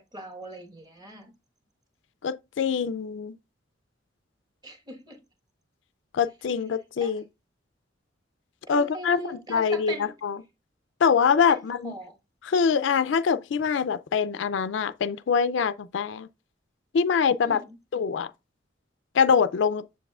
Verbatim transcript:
เราอะไรอย่างเงี้ย ก็จริง ก็จริงก็จริง เออ ก็น่าสนใจดีนะคะ แต่ว่าแบบมัน คืออ่าถ้าเกิดพี่มายแบบเป็นอันนั้นอะเป็นถ้วยกากาแฟ พี่มายจะแบบจู่อะกระโดดลง